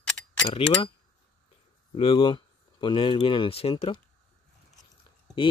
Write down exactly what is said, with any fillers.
arriba, luego poner bien en el centro